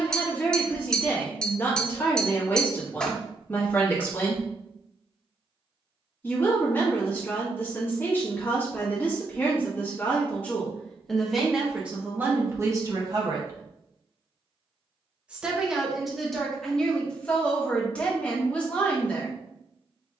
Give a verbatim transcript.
"I've had a very busy day, not entirely a wasted one," my friend explained. "You will remember, Lestrade, the sensation caused by the disappearance of this valuable jewel and the vain efforts of the London police to recover it." "Stepping out into the dark I nearly fell over a dead man who was lying there."